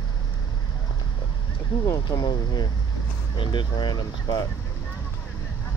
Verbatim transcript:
Who gonna come over here in this random spot?